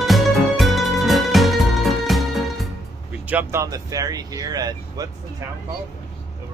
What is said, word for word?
We jumped on the ferry here at, what's the town called?